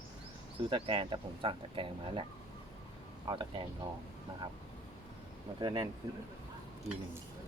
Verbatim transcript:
ซื้อตะแกรงแต่ผมสั่งตะแกรงมาแหละเอาตะแกรงรองนะครับมันก็แน่นขึ้นทีหนึ่ง